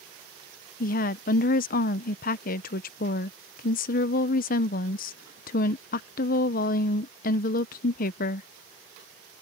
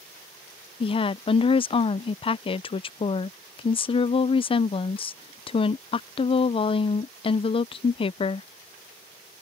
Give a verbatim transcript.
He had under his arm a package which bore considerable resemblance to an octavo volume enveloped in paper.